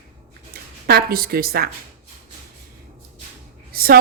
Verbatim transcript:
Pas plus que ça.